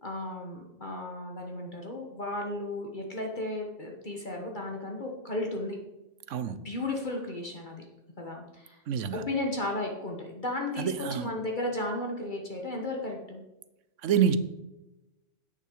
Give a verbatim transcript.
ఆహ్, ఆహ్, దాన్నేమంటారు? వాళ్ళు ఎట్లయితే తీశారో దానికంటూ ఒక కల్ట్ ఉంది. అవును. బ్యూటిఫుల్ క్రియేషన్ అది కదా! నిజంగా. ఒపీనియన్ చాలా ఎక్కువుంటది. దాన్ని అది తీసుకొచ్చి ఆ! మన దగ్గర జానర్‌ని క్రియేట్ చేయడం ఎంతవరకు కరెక్టు? అది నిజ్